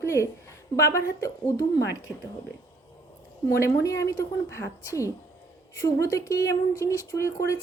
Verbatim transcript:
থাকলে বাবার হাতে উদুম মার খেতে হবে। মনে মনে আমি তখন ভাবছি, সুব্রত কি এমন জিনিস চুরি করেছে